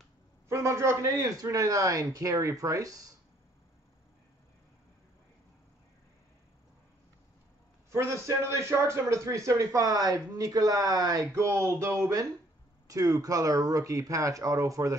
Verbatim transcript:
For the Montreal Canadiens, three ninety-nine, Carey Price. For the San Jose Sharks, number to three seventy-five, Nikolai Goldobin. Two-color rookie patch auto for the